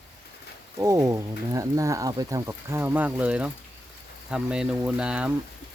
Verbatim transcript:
โอ้นะฮะน่าเอาไปทำกับข้าวมากเลยเนาะทำเมนูน้ำ